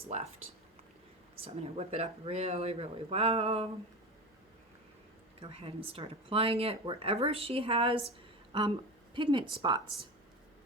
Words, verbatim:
left. So I'm going to whip it up really, really well. Go ahead and start applying it wherever she has um, pigment spots.